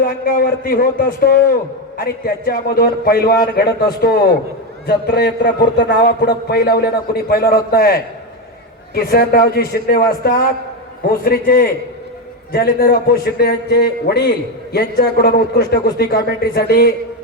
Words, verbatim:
अंगावरती होत असतो आणि त्याच्यामधून पैलवान घडत असतो. जत्रा यंत्र पुरतं नावापुढं पै लावल्यानं कुणी पैलवान होत नाही. किसनरावजी शिंदे वाचतात भोसरीचे जालिंदर बापू शिंदे यांचे वडील यांच्याकडून उत्कृष्ट कुस्ती कॉमेंट्रीसाठी